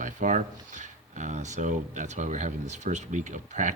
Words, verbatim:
by far. Uh, so that's why we're having this first week of practice.